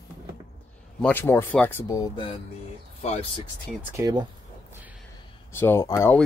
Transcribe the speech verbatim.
much more flexible than the five sixteenths cable. So I always